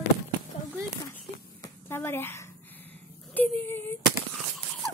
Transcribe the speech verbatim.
Kalau gue kasih, sabar ya.